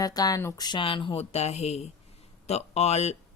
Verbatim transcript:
का नुकसान होता है, तो ऑल